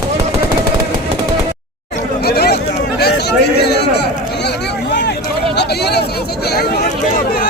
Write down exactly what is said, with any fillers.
भैया